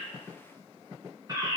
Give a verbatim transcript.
(no speech)